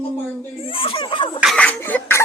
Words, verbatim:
Partner yung isa.